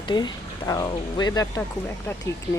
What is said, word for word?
তাও ওয়েদারটা খুব একটা ঠিক নেই।